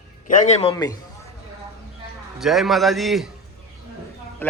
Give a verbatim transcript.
ક્યાં ગઈ મમ્મી? જય માતાજી.